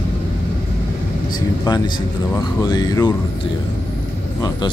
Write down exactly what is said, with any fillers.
Sin pan y sin trabajo de Irurtia. No,